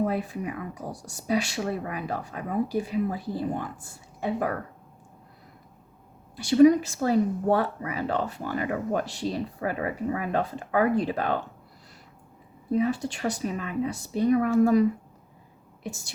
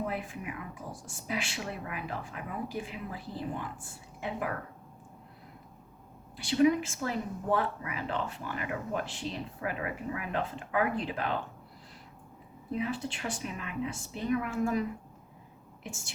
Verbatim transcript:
away from your uncles, especially Randolph. I won't give him what he wants, ever. She wouldn't explain what Randolph wanted or what she and Frederick and Randolph had argued about. You have to trust me, Magnus. Being around them, it's too